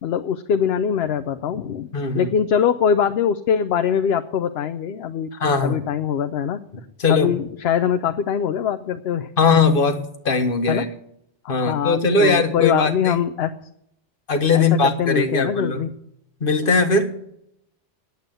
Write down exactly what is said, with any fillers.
मतलब उसके बिना नहीं मैं रह पाता हूँ। हम्म हम्म। लेकिन चलो कोई बात नहीं, उसके बारे में भी आपको बताएंगे, अभी हाँ अभी हाँ। टाइम होगा तो, है ना। चलो। अभी शायद हमें काफी टाइम हो गया बात करते हुए, हाँ हाँ, बहुत टाइम हो गया है ना। है। हाँ तो हाँ चलो तो यार, कोई कोई बात बात नहीं, नहीं। हम ऐस, अगले दिन ऐसा बात करते हैं, करेंगे मिलते हैं ना अपन लोग। जल्दी। मिलते हैं फिर।